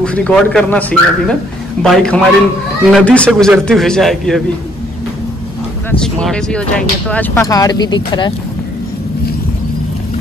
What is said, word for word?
Record करना scene अभी ना, बाइक हमारी नदी से गुजरती हुई जाएगी अभी, स्मार्ट भी हो जाएंगे। तो आज पहाड़ भी दिख रहा है।